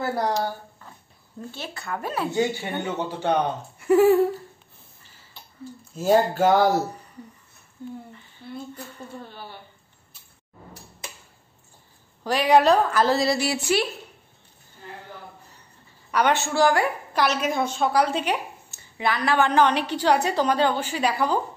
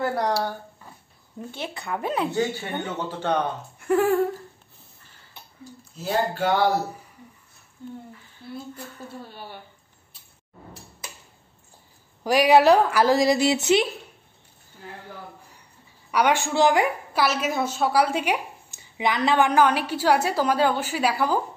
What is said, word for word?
না কে খাবে না যে খেয়ে নিল কতটা এক গাল হয়ে গেল আলো জ্বেলে দিয়েছি আবার শুরু হবে কালকে সকাল থেকে রান্না বান্না অনেক কিছু আছে তোমাদের অবশ্যই দেখাবো